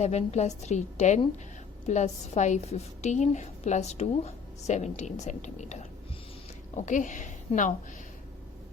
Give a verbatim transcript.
seven plus three, ten, plus five, fifteen, plus two, seventeen centimeter. Okay, now